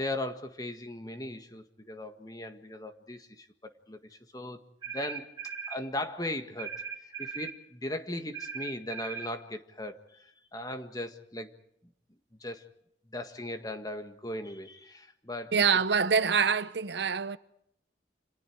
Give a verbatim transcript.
they are also facing many issues because of me and because of this issue particular issue. So then and that way it hurts. If it directly hits me, then I will not get hurt. I'm just like just dusting it and I will go anyway. But if it, Yeah, but then I, I think I, I want